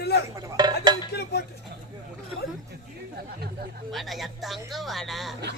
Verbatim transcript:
வாடா என் தங்க வாடா